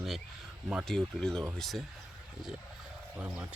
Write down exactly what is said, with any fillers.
মাটিও তুলে দেওয়া হয়েছে, এই যে মাটি